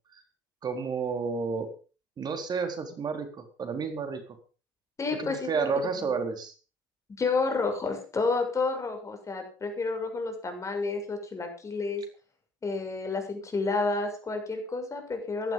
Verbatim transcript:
Como, no sé, o sea, es más rico, para mí es más rico. ¿Tú Sí, qué pues prefieres, siento que rojas o verdes? yo rojos, todo todo rojo, o sea, prefiero rojo los tamales, los chilaquiles, eh, las enchiladas, cualquier cosa, prefiero la